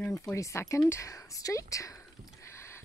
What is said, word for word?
one hundred forty-second Street.